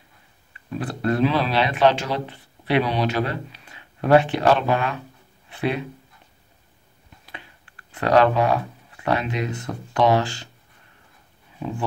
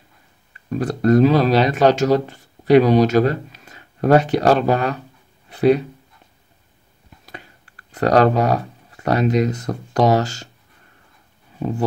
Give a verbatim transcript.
المهم يعني يطلع الجهد قيمة موجبة، فبحكي أربعة في في أربعة يطلع عندي ستاش